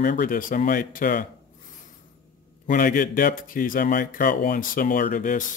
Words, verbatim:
Remember this, I might, uh, when I get depth keys, I might cut one similar to this.